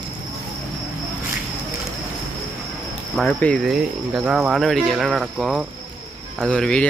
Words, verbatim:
மழை பெய்யுது. இங்கே தான் வான வேடிக்கையெல்லாம் நடக்கும். அது ஒரு வீடியோ